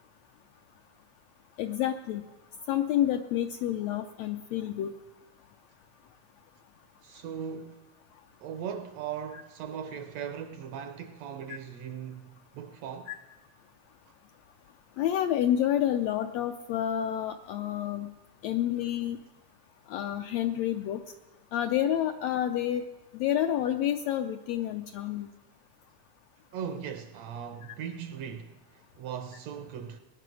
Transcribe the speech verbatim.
Exactly. Something that makes you laugh and feel good. So, uh, what are some of your favorite romantic comedies in book form? I have enjoyed a lot of uh, uh, Emily uh, Henry books. Uh, there are uh, they there are always a witty and charming. Oh, yes, uh, Beach Read was so good.